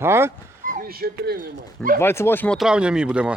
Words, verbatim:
А? двадцять три немає. двадцять восьмого травня мій буде мати.